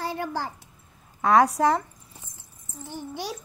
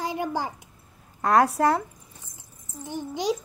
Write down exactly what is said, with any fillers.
Hyderabad. Assam. Delhi.